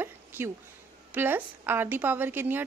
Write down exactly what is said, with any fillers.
Q plus are the power कितनी है